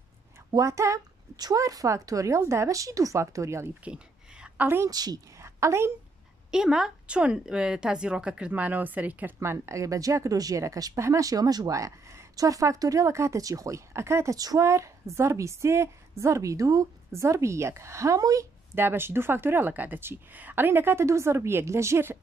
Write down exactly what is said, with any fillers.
واتە چوار فاکتۆریال دابەشی دوو فاکتۆریالی بکەین. ئەڵێن چی؟ ئەڵێن ئێمە چۆن تازیڕۆکە کردمانەوە سەری کردمان بەجیا کردۆ ژێرەکەش بە هەمان شێوەمەش وایە. چوار فاکتۆریال ئەکاتە چی خۆی؟ ئەکاتە چوار زەربی سێ زەربی دوو زەربی یەک هەمووی دابەشی دوو فاکتۆریال ئەکاتە چی؟ ئەڵێن دەکاتە دوو زەربی یەک لە ژێر